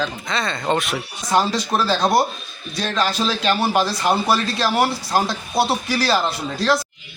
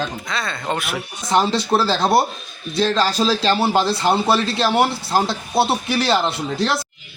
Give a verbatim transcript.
এখন হ্যাঁ হ্যাঁ অবশ্যই সাউন্ড টেস্ট করে দেখাবো যে এটা আসলে কেমন বাজে, সাউন্ড কোয়ালিটি কেমন, সাউন্ডটা কত ক্লিয়ার আসলে, ঠিক আছে।